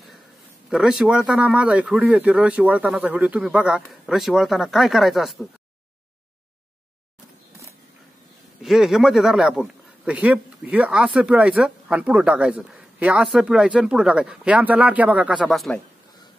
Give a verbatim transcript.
तर रशी वळताना माझा एक व्हिडिओ येतो, रशी वळतानाचा व्हिडिओ तुम्ही बघा. रशी वळताना काय करायचं असतं, हे हे मध्ये धरलंय आपण, तर हे हे असं पिळायचं आणि पुढे टाकायचं, हे असं पिळायचं आणि पुढे टाकायचं. हे आमचा लाडक्या बघा कसा बसलाय,